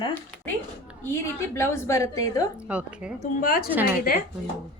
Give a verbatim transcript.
ಈ ರೀತಿ ಬ್ಲೌಸ್ ಬರುತ್ತೆ. ಇದು ತುಂಬಾ ಚೆನ್ನಾಗಿದೆ.